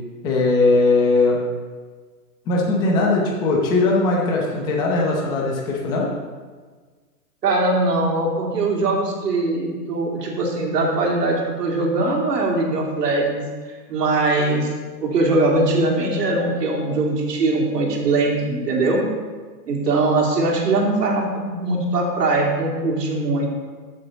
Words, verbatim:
É, Mas tu não tem nada, tipo, tirando Minecraft, tu não tem nada relacionado a esse que eu te falei, não? Cara, não, porque os jogos que, tô, tipo assim, da atualidade que eu tô jogando é o League of Legends, mas o que eu jogava antigamente era um, que é um jogo de tiro, um point blank, entendeu? Então, assim, eu acho que já não faz muito tua praia, tu não curte muito.